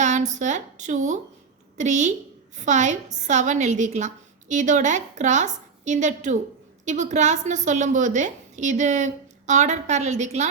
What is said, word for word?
Answer two three five seven எழுதிக்கலாம். இதோட cross இந்த டூ. இப்போ கிராஸ்னு சொல்லும்போது இது ஆர்டர் பேரில் எழுதிக்கலாம்.